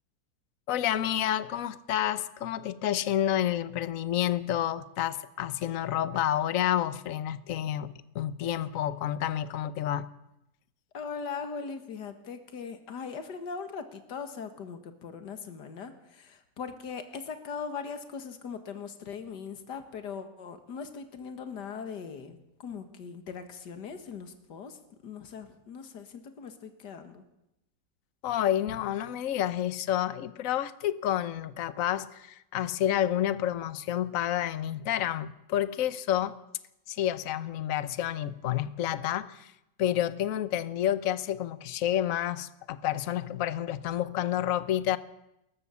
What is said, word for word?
Hola amiga, ¿cómo estás? ¿Cómo te está yendo en el emprendimiento? ¿Estás haciendo ropa ahora o frenaste un tiempo? Contame cómo te va. Hola, Juli, fíjate que, ay, he frenado un ratito, o sea, como que por una semana, porque he sacado varias cosas como te mostré en mi Insta, pero no estoy teniendo nada de como que interacciones en los posts, no sé, no sé, siento que me estoy quedando. Ay, no, no me digas eso. ¿Y probaste con capaz hacer alguna promoción paga en Instagram? Porque eso, sí, o sea, es una inversión y pones plata, pero tengo entendido que hace como que llegue más a personas que, por ejemplo, están buscando ropita.